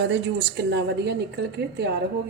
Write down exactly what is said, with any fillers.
ਇਹਦੇ ਜੂਸ ਕਿੰਨਾ ਵਧੀਆ ਨਿਕਲ ਕੇ ਤਿਆਰ ਹੋ ਗਿਆ।